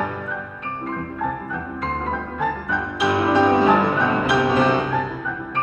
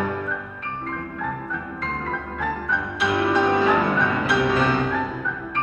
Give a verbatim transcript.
(no speech)